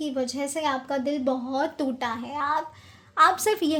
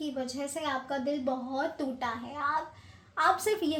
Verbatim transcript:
की वजह से आपका दिल बहुत टूटा है, आप आप सिर्फ यही